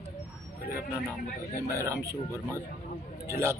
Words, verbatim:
अपना नाम बता दें। मैं राम स्वरूप वर्मा, जिला